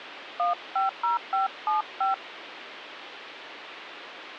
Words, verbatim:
(no speech)